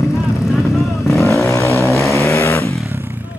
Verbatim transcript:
(no speech)